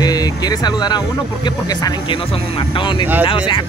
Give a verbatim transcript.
Eh, quiere saludar a uno, ¿por qué? Porque saben que no somos matones ni nada, o sea,